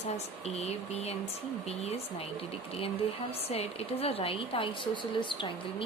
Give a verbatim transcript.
has A, B and C. B is ninety degree, and they have said it is a right isosceles triangle.